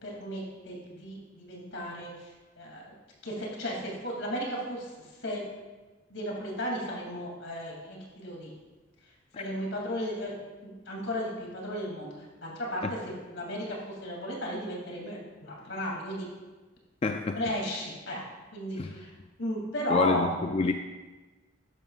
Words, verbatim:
permette di diventare, eh, che se, cioè se l'America fosse dei napoletani saremmo, eh, che ti devo dire, saremmo i padroni, eh, ancora di più i padroni del mondo. D'altra parte se l'America fosse dei napoletani diventerebbe un'altra Napoli, quindi ne esci, eh, quindi, mm, però...